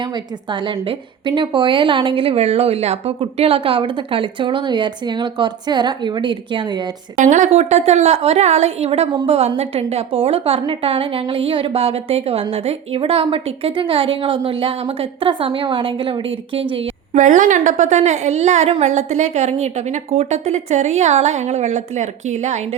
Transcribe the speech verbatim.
പറ്റിയ സ്ഥലമുണ്ട്. പിന്നെ പുഴയിലാണെങ്കിൽ വെള്ളമില്ല. അപ്പോൾ കുട്ടികളൊക്കെ അവിടുന്ന് കളിച്ചോളൂ എന്ന് വിചാരിച്ച് ഞങ്ങൾ കുറച്ച് നേരം ഇവിടെ ഇരിക്കാന്ന് വിചാരിച്ചു. ഞങ്ങളെ കൂട്ടത്തുള്ള ഒരാൾ ഇവിടെ മുമ്പ് വന്നിട്ടുണ്ട്. അപ്പോൾ ഓള് പറഞ്ഞിട്ടാണ് ഞങ്ങൾ ഈ ഒരു ഭാഗത്തേക്ക് വന്നത്. ഇവിടെ ആകുമ്പോൾ ടിക്കറ്റും കാര്യങ്ങളൊന്നുമില്ല, നമുക്ക് എത്ര സമയം വേണമെങ്കിലും ഇവിടെ ഇരിക്കുകയും ചെയ്യാം. വെള്ളം കണ്ടപ്പോൾ തന്നെ എല്ലാവരും വെള്ളത്തിലേക്ക് ഇറങ്ങിയിട്ടോ. പിന്നെ കൂട്ടത്തിൽ ചെറിയ ആളെ ഞങ്ങൾ വെള്ളത്തിൽ ഇറക്കിയില്ല. അതിൻ്റെ